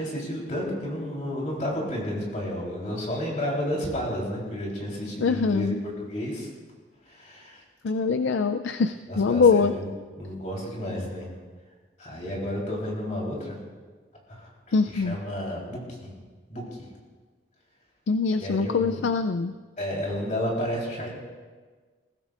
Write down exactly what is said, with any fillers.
assistido tanto que eu não, não tava aprendendo espanhol. Eu só lembrava das falas, né? Porque eu já tinha assistido em inglês e Aham. português. Ah, legal. Nossa, Uma aquela série boa. eu gosto demais também. Aí agora eu tô vendo uma outra que Uhum. chama Buki. Buki. Hum, Que Essa é eu de nunca ouvi um. falar, não. É, ela, ela parece o Shark